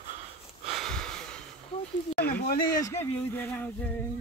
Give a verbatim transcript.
बोले इसके view they रहा हूँ।